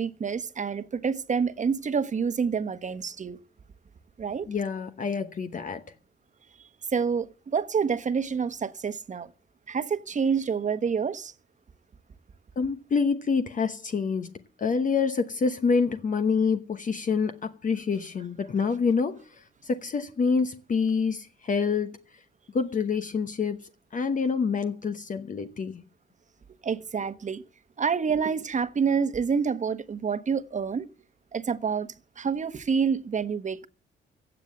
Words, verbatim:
weakness and protects them instead of using them against you, right? Yeah, I agree that. So, what's your definition of success now? Has it changed over the years? Completely, it has changed. Earlier, success meant money, position, appreciation. But now, you know, success means peace, health, good relationships, and, you know, mental stability. Exactly. I realized happiness isn't about what you earn, it's about how you feel when you wake up.